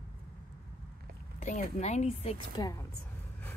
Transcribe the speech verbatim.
Thing is ninety-six pounds.